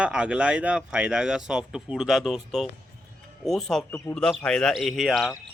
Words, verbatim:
ਅਗਲਾ ਇਹਦਾ ਫਾਇਦਾ ਹੈਗਾ ਸੌਫਟ ਫੂਡ ਦਾ ਦੋਸਤੋ। ਉਹ ਸੌਫਟ ਫੂਡ ਦਾ ਫਾਇਦਾ ਇਹ ਆ